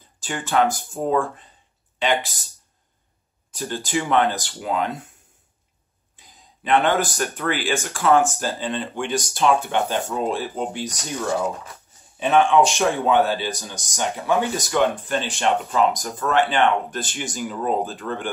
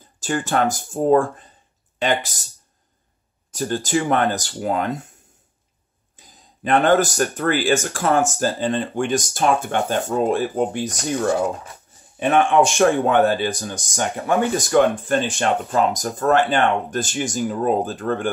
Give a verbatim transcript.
two times four x to the two minus one. Now notice that three is a constant, and we just talked about that rule. It will be zero. And I'll show you why that is in a second. Let me just go ahead and finish out the problem. So for right now, just using the rule, the derivative